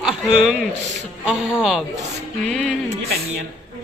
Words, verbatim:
อืมอ๋ออืมนี่แปดเนียน